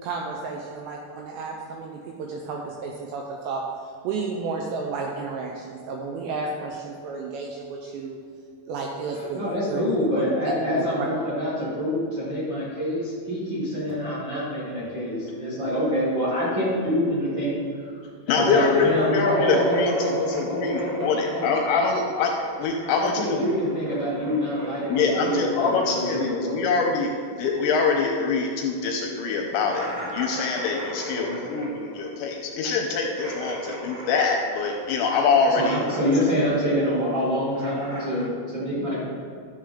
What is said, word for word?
conversation. Like on the app, so many people just hold the space and talk to talk. We more so like interaction. So when we ask questions, we're engaging with you. Like this. No, that's cool, but as I'm going about to prove to make my case, he keeps saying I'm not making a case. And it's like, okay, well, I can't do anything. Now we already, we already agreed to disagree on it. I, I don't. I, we, I want you to do anything about you not liking. Yeah, I'm just. All I'm saying is we already, we already agreed to disagree about it. You saying that you still proving your case. It shouldn't take this long to do that, but you know, I'm already. So, so you're saying I'm taking a, a long time to to make my